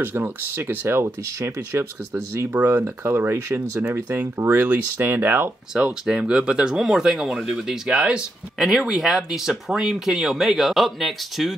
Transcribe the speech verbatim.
is going to look sick as hell with these championships because the zebra and the colorations and everything really stand out. So that looks damn good. But there's one more thing I want to do with these guys. And here we have the Supreme Kenny Omega up next to